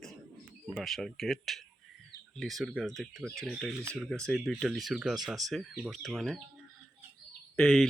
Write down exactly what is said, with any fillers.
বাসার গেট। লিচুর গাছ দেখতে পাচ্ছেন, এটাই লিচুর গাছ। এই দুইটা লিচুর গাছ আছে বর্তমানে। এই